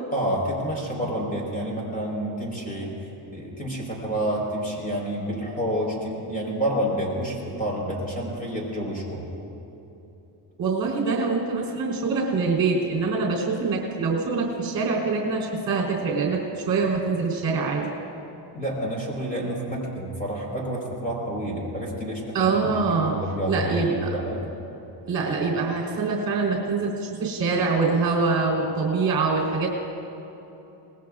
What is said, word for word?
آه، تتمشى برا البيت، يعني مثلا تمشي تمشي فترات، تمشي يعني بالحوش، تت- يعني برا البيت مش في إطار البيت عشان تغير جو شوي. والله ده لو انت مثلا شغلك من البيت، انما انا بشوف انك لو شغلك في الشارع كده كده مش حاساها هتفرق، لانك شويه وهتنزل الشارع عادي. لا، أنا شغلي لأنه في مكتب فراح أقعد فترات طويلة، عرفتي ليش بحكي إنه مكتب اه لا بالرياضة يعني يبقى بعد. لا لا يبقى احسن لك فعلا انك تنزل تشوف الشارع والهواء والطبيعه والحاجات